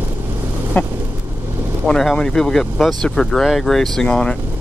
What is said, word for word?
Wonder how many people get busted for drag racing on it.